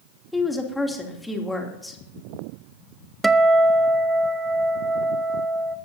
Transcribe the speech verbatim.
He was a person of few words.